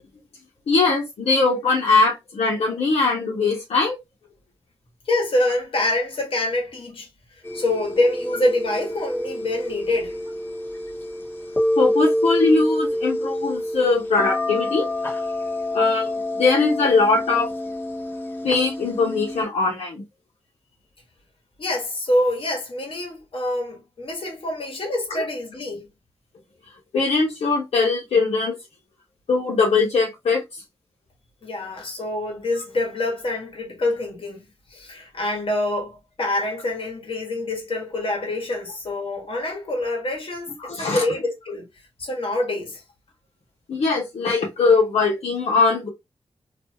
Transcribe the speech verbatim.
Yes, they open apps randomly and waste time. Yes, uh, and parents uh, can uh, teach, so them use a device only when needed. Purposeful use improves uh, productivity. Uh, there is a lot of fake information online. Yes, so yes, many um, misinformation is spread easily. Parents should tell children to double check facts. Yeah, so this develops and critical thinking and uh, parents and increasing digital collaborations. So online collaborations, it's a great skill. So nowadays, Yes, like uh, working on